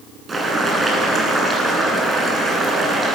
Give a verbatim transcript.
(no speech)